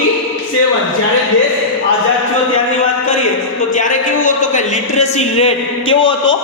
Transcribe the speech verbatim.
સાત જ્યારે દેશ આઝાદ થયો ત્યારની વાત કરીએ તો ત્યારે કેવું હતું કે લિટરસી રેટ કેવો હતો